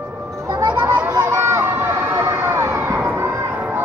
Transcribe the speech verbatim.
Давай, давай, Геля!